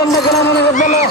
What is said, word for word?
గ్రామానికి